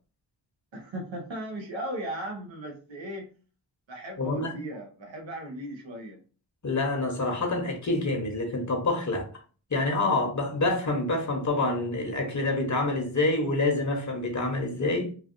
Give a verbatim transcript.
مش قوي يا عم، بس ايه، بحب والله اوديها، بحب اعمل بايدي شويه. لا، انا صراحة اكيل جامد لكن طباخ لا. يعني اه ب- بفهم بفهم طبعا الاكل ده بيتعمل ازاي ولازم افهم بيتعمل ازاي.